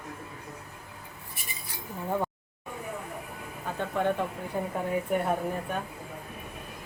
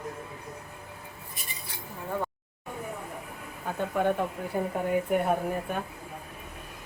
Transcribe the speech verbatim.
आता परत ऑपरेशन करायचं आहे हरण्याचा.